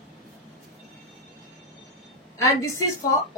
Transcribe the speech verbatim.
And this is for